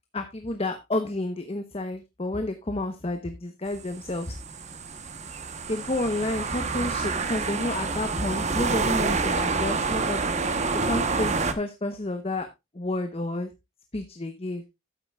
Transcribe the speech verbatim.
are people that are ugly in the inside, but when they come outside, they disguise themselves. They go online talking shit because they know at that point nobody wants to divorce, nobody they can't take the consequences of that word or speech they gave.